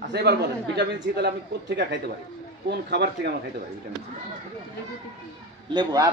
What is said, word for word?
আচ্ছা এবার বলেন ভিটামিন সি তাহলে আমি কোথা থেকে খাইতে পারি, কোন খাবার থেকে আমরা খাইতে পারি ভিটামিন সি? লেবু। আর